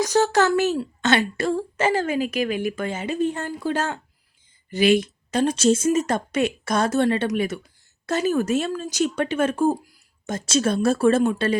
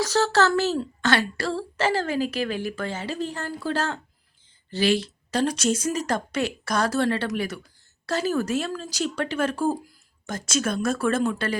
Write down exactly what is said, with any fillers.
Also coming అంటూ తన వెనకే వెళ్ళిపోయాడు విహాన్ కూడా. రేయ్, తను చేసింది తప్పే, కాదు అనడం లేదు. కానీ ఉదయం నుంచి ఇప్పటి వరకు పచ్చి గంగ కూడా ముట్టలేదు.